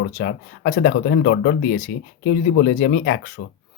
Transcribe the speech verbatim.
চার। আচ্ছা দেখো তো এখানে ডট, ডট দিয়েছি। কেউ যদি বলে যে আমি একশো